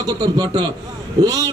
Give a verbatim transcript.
kota berkata, wah